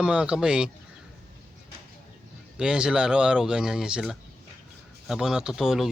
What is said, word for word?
Mga kamay, ganyan sila araw-araw, ganyan yan sila habang natutulog.